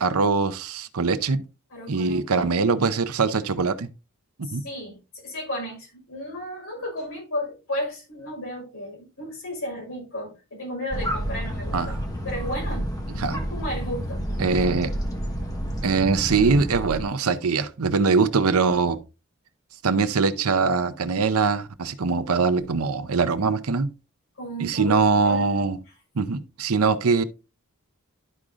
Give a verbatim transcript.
arroz con leche Arroz con y leche. caramelo, puede ser salsa de chocolate. Ujú. Sí, sí, sí con eso. No, nunca comí, pues, pues no veo que, no sé si es rico. Yo tengo miedo de comprar y no me gusta. Ah, Pero es bueno. Es ja. como el gusto. Eh, eh, sí, es bueno, o sea, que ya, depende de gusto, pero también se le echa canela, así como para darle como el aroma más que nada. Y Con, si con canela. no, ujú, si no, ¿qué?